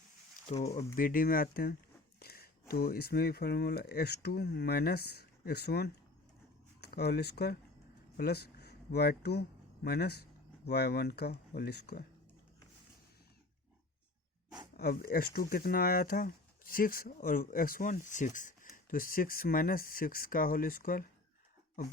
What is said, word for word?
तो अब B D में आते हैं, तो इसमें भी formula S to minus x one का whole square plus Y to minus Y one का होल स्क्वायर। अब एक्स टू कितना आया था सिक्स और एक्स वन सिक्स, तो सिक्स माइनस सिक्स का होल स्क्वायर। अब